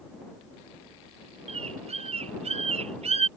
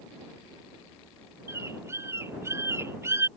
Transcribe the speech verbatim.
(no speech)